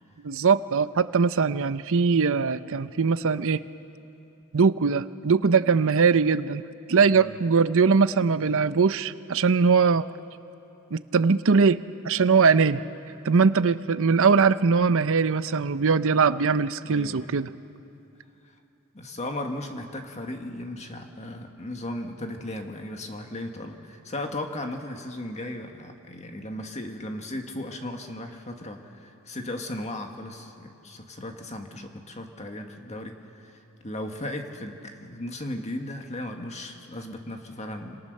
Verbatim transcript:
بالظبط اه. حتى مثلا يعني في آه، كان في مثلا ايه، دوكو ده دوكو ده كان مهاري جدا. تلاقي جا- جوارديولا مثلا ما بيلعبوش عشان هو، طب جبته ليه؟ عشان هو اناني. طب ما انت ب- من الاول عارف ان هو مهاري مثلا وبيقعد يلعب بيعمل سكيلز وكده. بس هو مرموش محتاج فريق يمشي على نظام طريقة لعبه يعني، بس هو هتلاقيه متألق. بس أنا أتوقع عامة السيزون الجاي، يعني لما السيتي لما السيتي تفوق، عشان هو أصلا رايح في فترة السيتي أصلا واقعة خالص يعني، خسرت تسع ماتشات ماتشات تقريبا في الدوري. لو فاقت في الموسم الجديد ده هتلاقي مرموش أثبت نفسه فعلا